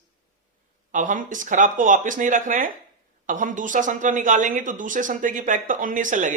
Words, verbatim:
अब हम इस खराब को वापस नहीं रख रहे हैं, अब हम दूसरा संतरा निकालेंगे तो दूसरे संतरे की पैक पर उन्नीस से लगेगी।